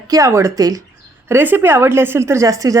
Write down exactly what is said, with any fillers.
नक्की आवडतील. रेसिपी आवडली असेल तर जास्तीत जास्त